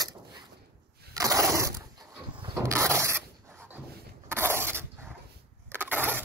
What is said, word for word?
(no speech)